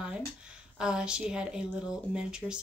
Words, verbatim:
time. Uh, she had a little miniature